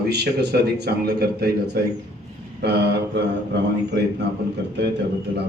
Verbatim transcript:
भविष्य कसं अधिक चांगलं करता येईल याचा एक प्रामाणिक प्रयत्न आपण करतोय, त्याबद्दल